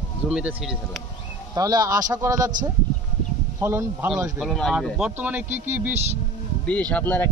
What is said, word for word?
জমিতে ছিটিয়েছিলাম। তাহলে আশা করা যাচ্ছে ফলন ভালো আসবে। বর্তমানে কি কি বিষ বিষ আপনার